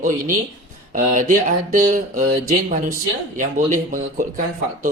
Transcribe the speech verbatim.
oh ini uh, dia ada uh, gen manusia yang boleh mengekodkan faktor